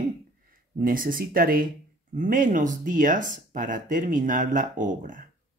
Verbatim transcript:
necesitaré menos días para terminar la obra.